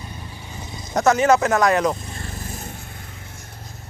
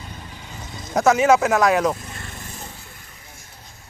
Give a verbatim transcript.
แล้วตอนนี้เราเป็นอะไรอะลูก